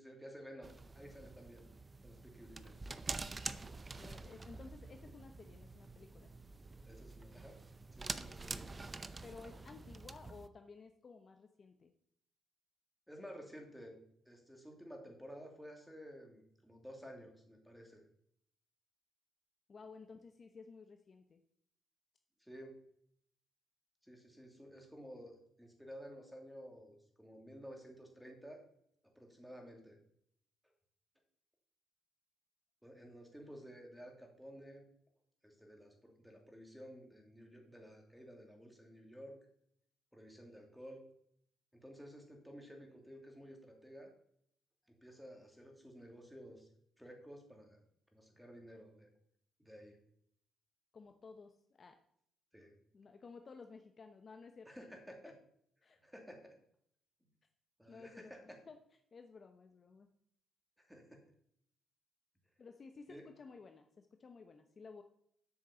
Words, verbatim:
Ya se ve, no, ahí se ve también los Peaky Blinders. Entonces, esta es una serie, no es una película. Esa es una, ajá, sí, es una serie. ¿Pero es antigua o también es como más reciente? Es más reciente. Este, su última temporada fue hace como dos años, me parece. Wow, entonces sí, sí es muy reciente. Sí, sí, sí, sí. su- Es como inspirada en los años como mil novecientos treinta aproximadamente. En los tiempos de, de Al Capone, este, de, las, pro- de la prohibición de, New York, de la caída de la bolsa de New York, prohibición de alcohol. Entonces este Tommy Shelby, como te digo que es muy estratega, empieza a hacer sus negocios chuecos para, para sacar dinero de, de ahí. Como todos, ah, Sí. no, como todos los mexicanos. No, no es cierto. No, es broma. Es broma, es broma. Pero sí, sí se Sí, escucha muy buena, se escucha muy buena. Sí la voy.